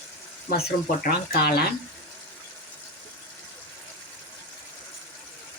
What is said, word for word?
Mushroom போட்டுறோம், காளான்.